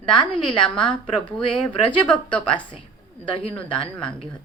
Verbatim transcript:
દાનલીલામાં પ્રભુએ વ્રજભક્તો પાસે દહીંનું દાન માંગ્યું હતું.